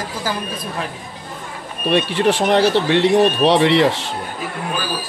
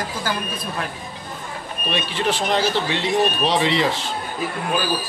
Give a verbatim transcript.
তেমন কিছু হয়নি। তবে কিছুটা সময় আগে তো বিল্ডিংয়েও ধোঁয়া বেরিয়ে আসছে।